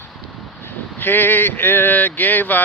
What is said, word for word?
He uh, gave us